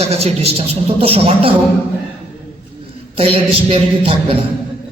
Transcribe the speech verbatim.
কাছাকাছি ডিস্টেন্স অন্তত সমানটা হোক, তাইলে ডিসপ্যারিটি থাকবে না।